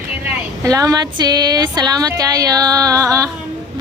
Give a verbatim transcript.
Salamat sis. Salamat kayo.